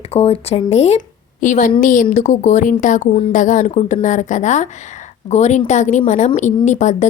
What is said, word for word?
పెట్టుకోవచ్చండి. ఇవన్నీ ఎందుకు గోరింటాకు ఉండగా అనుకుంటున్నారు కదా, గోరింటాకుని మనం ఇన్ని పద్ధతులు